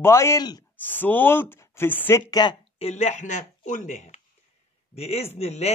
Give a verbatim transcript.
بايل سولت في السكة اللي احنا قلناها بإذن الله.